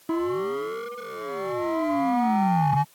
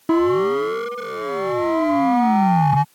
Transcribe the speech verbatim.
(no speech)